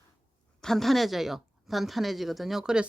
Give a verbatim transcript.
탄탄해져요. 단단해지거든요. 그래서